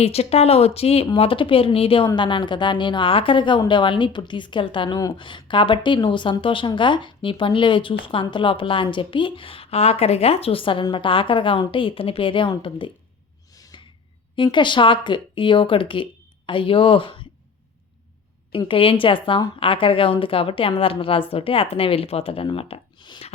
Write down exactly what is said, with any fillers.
ఈ చిట్టాలో వచ్చి మొదటి పేరు నీదే ఉందన్నాను కదా, నేను ఆఖరిగా ఉండే వాళ్ళని ఇప్పుడు తీసుకెళ్తాను, కాబట్టి నువ్వు సంతోషంగా నీ పనులేవే చూసుకో అంత లోపల అని చెప్పి ఆఖరిగా చూస్తాడనమాట. ఆఖరిగా ఉంటే ఇతని పేరే ఉంటుంది. ఇంకా షాక్ ఈ యువకుడికి, అయ్యో ఇంకా ఏం చేస్తాం, ఆఖరిగా ఉంది కాబట్టి యమధర్మరాజుతోటి అతనే వెళ్ళిపోతాడనమాట.